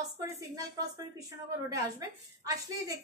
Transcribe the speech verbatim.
cross করে signal cross করে কৃষ্ণনগর রোডে আসবেন, আসলেই